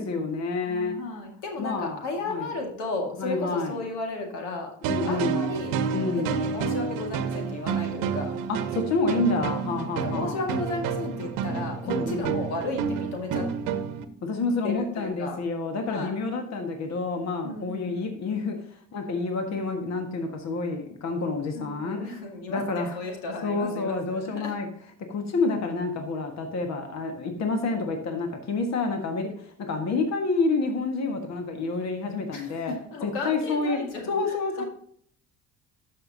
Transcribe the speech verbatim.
ですよね。はい、でもなんか謝るとそれこそそう言われるから、あんまり申し訳ございませんって言わないというか、あ、そっちの方がいいんだ。申し訳ございませんって言ったらこっちがもう悪いって認めちゃう。私もそれ思ったんですよ。だから微妙だったんだけど、まあこういう言うなんか言い訳はなんていうのかすごい頑固なおじさん。だからそういう人はそうそうどうしようもない。でこっちもだからなんかほら例えばあ言ってませんとか言ったらなんか君さなんかアメリなんかアメリカにいる日本人はとかなんかいろいろ言い始めたんで絶対そういうそうそうそう。